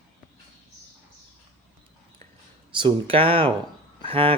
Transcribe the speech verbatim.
ศูนย์ เก้า ห้า